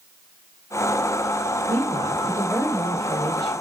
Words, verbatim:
Meanwhile, with a very long carriage,